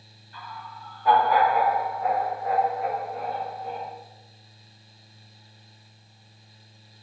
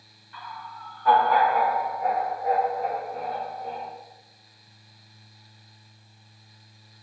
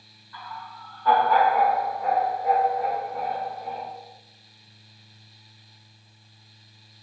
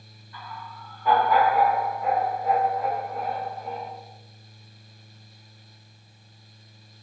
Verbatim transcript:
(no speech)